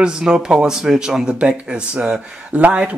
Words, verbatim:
There is no power switch. On the back is uh, light.